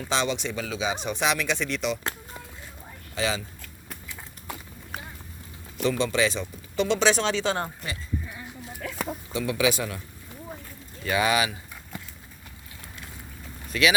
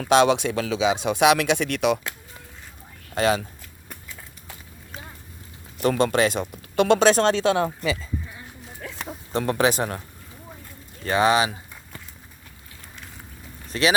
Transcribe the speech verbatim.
tawag sa ibang lugar. So sa amin kasi dito, ayan, tumbang preso. Tumbang preso nga dito, no? Me. Tumbang preso. Tumbang preso, no? Yan. Sige na.